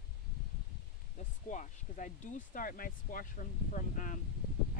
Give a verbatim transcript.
the squash, because I do start my squash from from um,